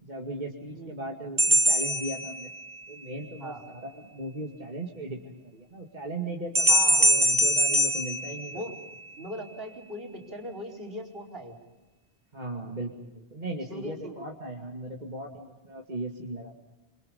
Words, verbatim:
जब ये स्पीच के बाद उसने चैलेंज दिया था हमने, वो मेन तो हाँ सारा मूवी उस चैलेंज पे डिपेंड कर गया ना। वो चैलेंज नहीं देता तो हाँ रणछोड़ दास इन लोग को मिलता ही नहीं। वो मेरे को लगता है कि पूरी पिक्चर में वही सीरियस मोड था यार। हाँ बिल्कुल बिल्कुल, नहीं नहीं सीरियस एक और था यार, मेरे को बहुत इमोशनल और सीरियस सीन लगा था।